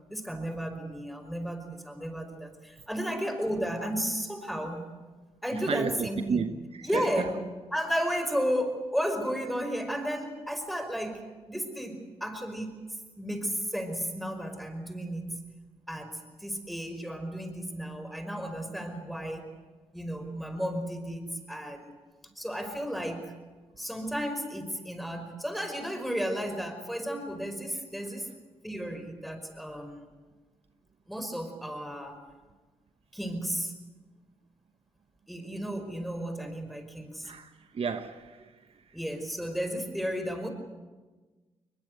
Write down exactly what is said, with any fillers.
This can never be me. I'll never do this. I'll never do that. And then I get older, and somehow I You do find that yourself same doing thing. Yeah. And I went to what's going on here? And then I start like this thing actually s- makes sense now that I'm doing it at this age, or I'm doing this now. I now understand why, you know, my mom did it. And so I feel like sometimes it's in our sometimes you don't even realize that. For example, there's this there's this theory that um most of our kinks, you, you know you know what I mean by kinks. Yeah. Yes, so there's this theory that most